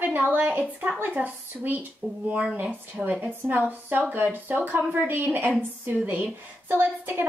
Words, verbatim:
vanilla. It's got like a sweet warmness to it. It smells so good, so comforting and soothing. So let's stick it